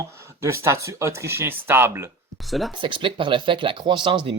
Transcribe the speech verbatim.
d'un statut autrichien stable. Cela s'explique par le fait que la croissance des